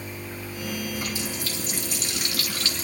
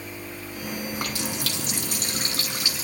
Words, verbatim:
(no speech)